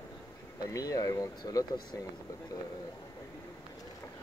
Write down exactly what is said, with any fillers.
For me, I want a lot of things, but uh,